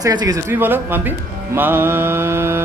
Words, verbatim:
ঠিক আছে, তুমি বলো মাম্পি। মা